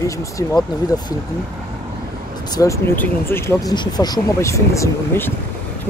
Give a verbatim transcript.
Ich muss den Ordner wiederfinden. Die zwölfminütigen und so. Ich glaube, die sind schon verschoben, aber ich finde sie nur nicht.